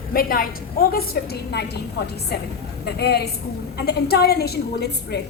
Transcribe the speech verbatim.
Midnight, August fifteenth, nineteen forty-seven. The air is cool and the entire nation holds its breath